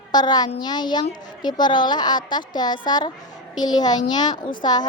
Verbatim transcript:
perannya yang diperoleh atas dasar pilihannya usaha